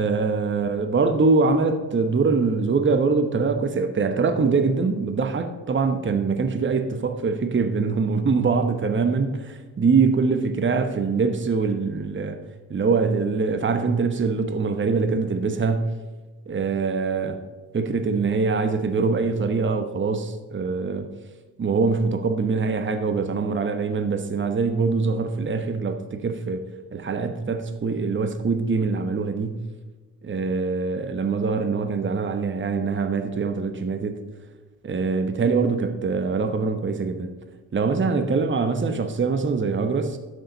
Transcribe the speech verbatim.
آه، برضو عملت دور الزوجه برضو بطريقه كويسه، يعني بطريقه كوميديه جدا بتضحك. طبعا كان ما كانش في اي اتفاق في فكري بينهم وبين بعض تماما. دي كل فكرها في اللبس وال اللي هو اللي- عارف انت لبس الاطقم الغريبه اللي كانت بتلبسها. آه، فكره ان هي عايزه تبهره باي طريقه وخلاص. آه، وهو مش متقبل منها اي حاجه وبيتنمر عليها دايما، بس مع ذلك برضه ظهر في الاخر لو تفتكر في الحلقات بتاعت سكوي اللي هو سكويد جيم اللي عملوها دي. آه، لما ظهر ان هو كان زعلان عليها، يعني انها ماتت وهي ما طلعتش ماتت. آه، بالتالي برضه كانت آه، علاقه بينهم كويسه جدا. لو مثلا هنتكلم على مثلا شخصيه مثلا زي هاجرس،